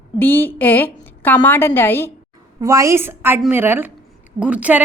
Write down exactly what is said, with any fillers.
D A കമാൻഡൻ്റായി vice admiral ഗുർചരൻ